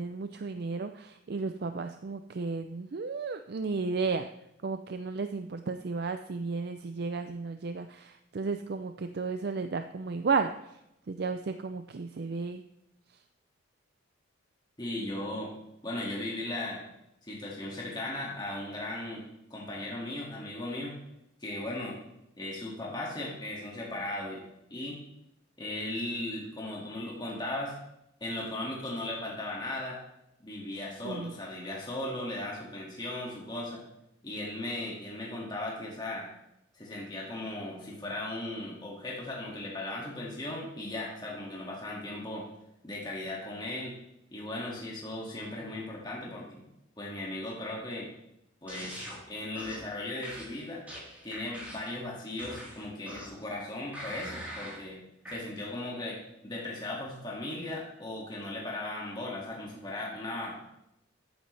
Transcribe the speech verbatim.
mucho dinero y los papás como que mmm, ni idea, como que no les importa si vas, si vienes, si llegas, si no llega, entonces como que todo eso les da como igual, entonces ya usted como que se ve. Y yo, bueno, yo viví la situación cercana a un gran compañero mío, amigo mío, que bueno, eh, sus papás se, eh, son separados y él, como tú me lo contabas, en lo económico no le faltaba nada, vivía solo, o Sí, sea, vivía solo, le daban su pensión, su cosa, y él me, él me contaba que esa se sentía como si fuera un objeto, o sea, como que le pagaban su pensión y ya, o sea, como que no pasaban tiempo de calidad con él y bueno, sí, eso siempre es muy importante porque, pues mi amigo creo que, pues, en el desarrollo de su vida tiene varios vacíos como que en su corazón por eso, porque se sintió como que despreciado por su familia o que no le paraban bolas, o sea, como si fuera una,